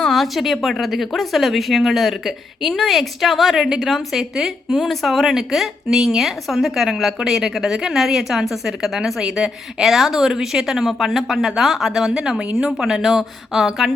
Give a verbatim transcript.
ஆச்சரியப்படுறதுக்கு கூட சில விஷயங்களும் இருக்குது. இன்னும் எக்ஸ்ட்ராவாக ரெண்டு கிராம் சேர்த்து மூணு சவரனுக்கு நீங்கள் சொந்தக்காரங்களாக கூட இருக்கிறதுக்கு நிறைய சான்சஸ் இருக்க தானே செய்யுது. ஏதாவது ஒரு விஷயத்த நம்ம பண்ண பண்ண தான் அதை வந்து நம்ம இன்னும் பண்ணணும் கண்